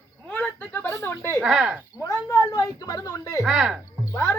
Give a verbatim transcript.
மூலத்துக்கு மருந்து உண்டு, முழங்கால் நோய்க்கு மருந்து உண்டு.